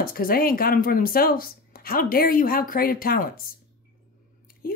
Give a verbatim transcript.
because they ain't got them for themselves. How dare you have creative talents?